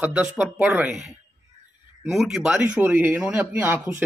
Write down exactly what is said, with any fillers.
मुक़द्दस पर पड़ रहे हैं, नूर की बारिश हो रही है। इन्होंने अपनी आंखों से